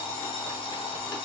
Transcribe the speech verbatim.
(no speech)